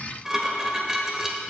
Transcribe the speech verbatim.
(no speech)